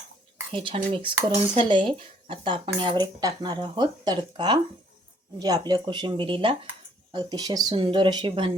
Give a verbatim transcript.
हे छान मिक्स करून झालं आहे. आता आपण यावर एक टाकणार आहोत तडका, म्हणजे आपल्या कोशिंबिरीला अतिशय सुंदर अशी भन